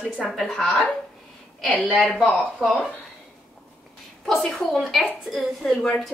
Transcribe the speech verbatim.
till exempel här eller bakom. Position ett i Heelwork